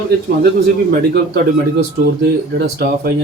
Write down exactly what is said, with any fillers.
ਇਹ ਚਾਹੁੰਦੇ ਤੁਸੀਂ ਵੀ ਮੈਡੀਕਲ ਤੁਹਾਡੇ ਮੈਡੀਕਲ ਸਟੋਰ ਤੇ ਜਿਹੜਾ ਸਟਾਫ ਹੈ